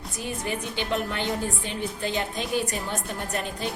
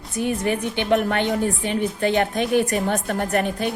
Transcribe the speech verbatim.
Cheese vegetable mayonnaise sandwich તૈયાર થઈ ગઈ છે. મસ્ત મજાની થઈ